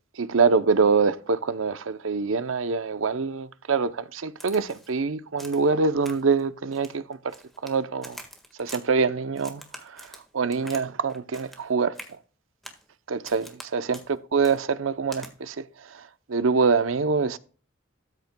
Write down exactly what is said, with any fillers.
Y claro, pero después cuando me fue a Treviñena ya igual, claro, tam- sí, creo que siempre viví como en lugares donde tenía que compartir con otros, o sea, siempre había niños o niñas con quienes jugar, po, ¿cachai? O sea, siempre pude hacerme como una especie de grupo de amigos,